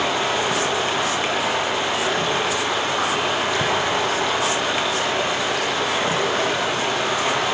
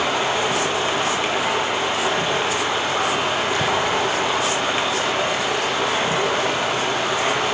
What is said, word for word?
(no speech)